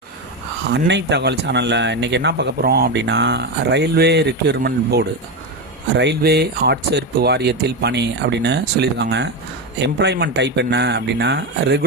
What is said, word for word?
அன்னை தகவல் சேனலில் இன்றைக்கி என்ன பார்க்க போகிறோம் அப்படின்னா, ரயில்வே ரெக்யூர்மெண்ட் போர்டு ரயில்வே ஆட்சேர்ப்பு வாரியத்தில் பணி அப்படின்னு சொல்லியிருக்காங்க. எம்ப்ளாய்மெண்ட் டைப் என்ன அப்படின்னா ரெகுலர்